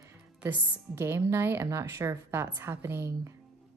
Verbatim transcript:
this game night. I'm not sure if that's happening